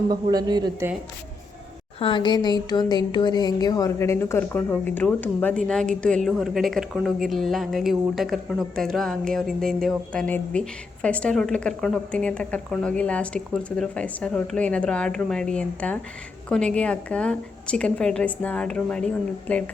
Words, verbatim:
ತುಂಬ ಹುಳನೂ ಇರುತ್ತೆ. ಹಾಗೆ ನೈಟ್ ಒಂದು ಎಂಟೂವರೆ ಹಂಗೆ ಹೊರಗಡೆನೂ ಕರ್ಕೊಂಡು ಹೋಗಿದ್ರು. ತುಂಬ ದಿನ ಆಗಿತ್ತು ಎಲ್ಲೂ ಹೊರಗಡೆ ಕರ್ಕೊಂಡು ಹೋಗಿರಲಿಲ್ಲ, ಹಾಗಾಗಿ ಊಟ ಕರ್ಕೊಂಡು ಹೋಗ್ತಾಯಿದ್ರು. ಹಾಗೆ ಅವ್ರ ಹಿಂದೆ ಹಿಂದೆ ಹೋಗ್ತಾನೆ ಇದ್ವಿ. ಫೈವ್ ಸ್ಟಾರ್ ಹೋಟ್ಲಿಗೆ ಕರ್ಕೊಂಡು ಹೋಗ್ತೀನಿ ಅಂತ ಕರ್ಕೊಂಡೋಗಿ ಲಾಸ್ಟಿಗೆ ಕೂರಿಸಿದ್ರು ಫೈವ್ ಸ್ಟಾರ್ ಹೋಟ್ಲು ಏನಾದರೂ ಆರ್ಡ್ರ್ ಮಾಡಿ ಅಂತ. ಕೊನೆಗೆ ಅಕ್ಕ ಚಿಕನ್ ಫ್ರೈಡ್ ರೈಸ್ನ ಆರ್ಡ್ರ್ ಮಾಡಿ ಒಂದು ಪ್ಲೇಟ್